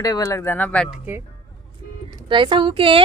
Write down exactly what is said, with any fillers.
Comfortable लगदा ना बैठ के। राइसा हो के